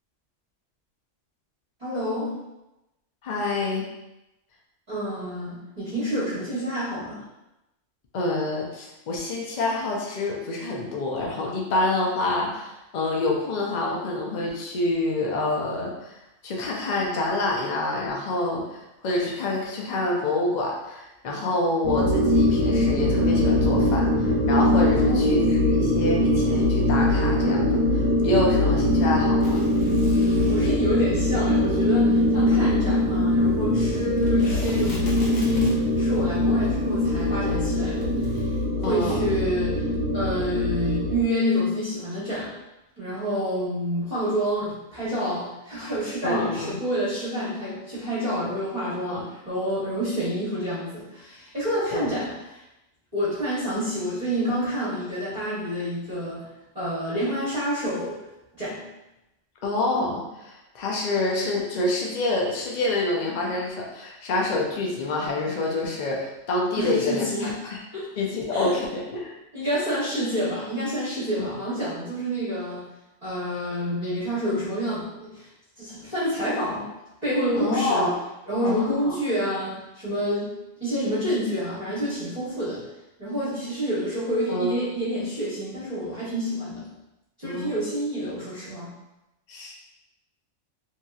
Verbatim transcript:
嗨，呃，我兴趣爱好其实不是很多，然后一般的话，呃，有空的话，我可能会去呃去看看展览呀，然后或者去看去看看博物馆，然后我自己平时也特别喜欢做饭，然后或者是去吃一些米其林去打卡这样的。你有什么兴趣爱好吗？我跟你有点像哎，我觉得像看展啊，然后吃一些这种餐厅，是我来国外之后才发展起来的。会嗯去呃预约那种自己喜欢的展，然后嗯化个妆、拍照，还有吃饭也是，就为了吃饭拍去拍照，然后又化妆，然后然后选衣服这样子。哎，说到看展，我突然想起，我最近刚看了一个在巴黎的一个呃连环杀手展。哦，它是是就是世界世界的那种连环杀手杀手剧集吗？还是说就是当地的一个连环剧集。剧集？OK。应该算世界吧，应该算世界吧。好像讲的就是那个呃，每个杀手有什么样，算采访背后的故事，哦然后什么工哦具啊，什么一些什么证据啊，反正就挺丰富的。然后其实有的时候会有一点一点一点点血腥，但是我还挺喜欢的，就是挺有新意的。我说实话。